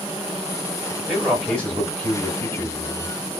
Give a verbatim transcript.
They were all cases with peculiar features.